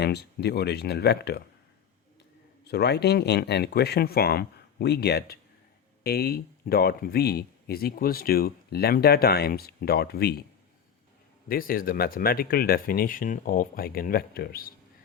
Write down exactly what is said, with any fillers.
times the original vector. So writing in an equation form, we get A dot V is equals to lambda times dot V. This is the mathematical definition of eigenvectors.